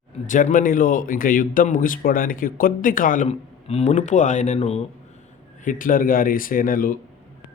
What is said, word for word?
జర్మనీలో ఇంకా యుద్ధం ముగిసిపోవడానికి కొద్ది కాలం మునుపు ఆయనను హిట్లర్ గారి సేనలు